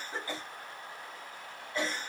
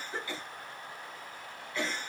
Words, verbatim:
(no speech)